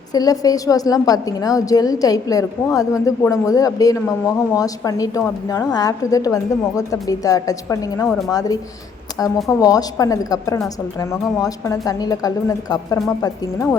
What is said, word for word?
சில ஃபேஸ் வாஷ்லாம் பார்த்திங்கன்னா ஜெல் டைப்பில் இருக்கும். அது வந்து போடும்போது அப்படியே நம்ம முகம் வாஷ் பண்ணிட்டோம் அப்படின்னாலும் ஆஃப்டர் தட் வந்து முகத்தை அப்படி த டச் பண்ணிங்கன்னா ஒரு மாதிரி முகம் வாஷ் பண்ணதுக்கப்புறம் நான் சொல்கிறேன் முகம் வாஷ் பண்ண தண்ணியில் கழுவுனதுக்கு அப்புறமா பார்த்திங்கன்னா